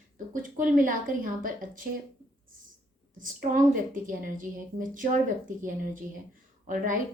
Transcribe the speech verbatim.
तो कुछ कुल मिलाकर यहाँ पर अच्छे स्ट्रॉन्ग व्यक्ति की एनर्जी है, मैच्योर व्यक्ति की एनर्जी है। और राइट,